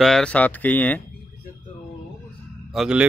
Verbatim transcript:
Tyre साथ के ही हैं। अगले